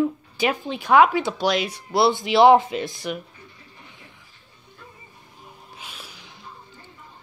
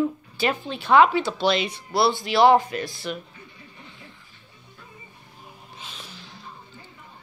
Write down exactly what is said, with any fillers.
definitely copied the place was The Office.